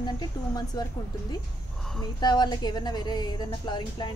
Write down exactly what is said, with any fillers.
ఏంటంటే two months వరకు ఉంటుంది. మిగతా వాళ్ళకి ఏమైనా వేరే ఏదైనా ఫ్లవరింగ్ ప్లాంట్